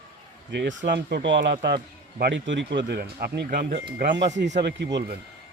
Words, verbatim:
যে ইসলাম টোটোওয়ালা তার বাড়ি তৈরি করে দিলেন, আপনি গ্রাম গ্রামবাসী হিসাবে কি বলবেন?